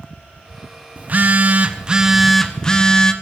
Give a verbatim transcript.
(no speech)